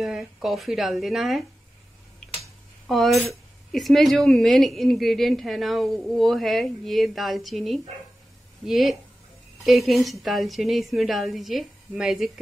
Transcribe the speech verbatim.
Coffee डाल देना है। और इसमें जो मेन इंग्रेडिएंट है ना वो है ये दालचीनी। ये एक इंच दालचीनी इसमें डाल दीजिए। मैजिक